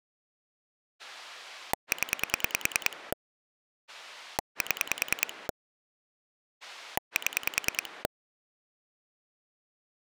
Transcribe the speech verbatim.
(no speech)